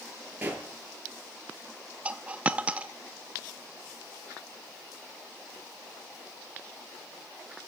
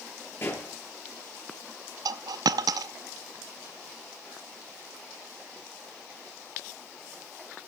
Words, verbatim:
(no speech)